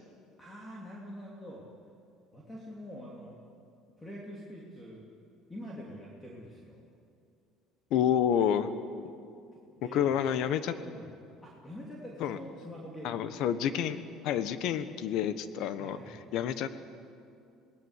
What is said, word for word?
ああなるほどなるほど。私もあのプロ野球スピリッツ今でもやってるんですよ。おお、僕あの辞めちゃっあ、やめちゃったんですか、そのスマホゲーあム。のその受験はい受験期でちょっとあの辞めちゃっ